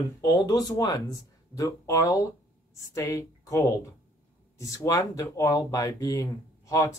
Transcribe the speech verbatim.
And all those ones, the oil stay cold. This one, the oil by being hot